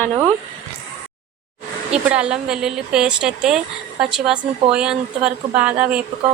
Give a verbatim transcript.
ఇప్పుడు అల్లం వెల్లుల్లి పేస్ట్ అయితే పచ్చివాసన పోయేంత వరకు బాగా వేపుకో